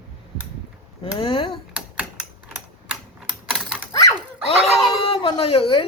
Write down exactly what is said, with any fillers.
Ơ, oh, mà nó dữ